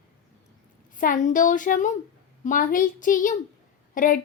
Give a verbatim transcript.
சந்தோஷமும் மகிழ்ச்சியும்